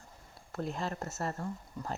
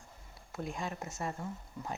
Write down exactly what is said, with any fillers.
పులిహార ప్రసాదం